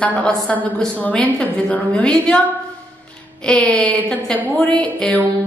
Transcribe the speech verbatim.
stanno passando in questo momento e vedono il mio video, e tanti auguri e un